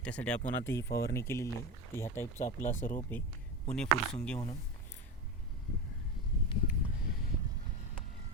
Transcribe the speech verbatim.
त्यासाठी आपण आता ही फवारणी केलेली आहे. तर ह्या टाईपचा आपला असं रोप आहे, पुणे फुरसुंगी म्हणून.